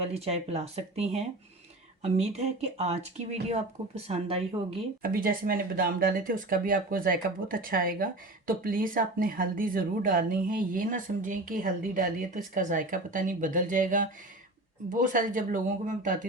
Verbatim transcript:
वाली चाय पिला सकती हैं। उम्मीद है कि आज की वीडियो आपको पसंद आई होगी। अभी जैसे मैंने बादाम डाले थे उसका भी आपको जायका बहुत अच्छा आएगा। तो प्लीज़ आपने हल्दी ज़रूर डालनी है। ये ना समझें कि हल्दी डालिए तो इसका जायका पता नहीं बदल जाएगा। बहुत सारे जब लोगों को मैं बताती